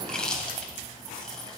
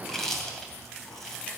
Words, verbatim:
(no speech)